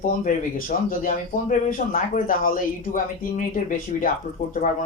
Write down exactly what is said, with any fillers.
Phone verification. যদি আমি phone verification না করি তাহলে ইউটিউবে আমি তিন মিনিটের বেশি ভিডিও আপলোড করতে পারবো না।